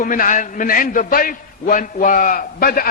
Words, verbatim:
من من عند الضيف وبدأ